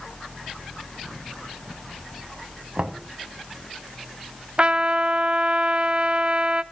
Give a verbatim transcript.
(no speech)